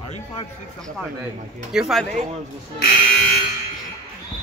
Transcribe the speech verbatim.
Are you five six? I'm five eight. You're five eight?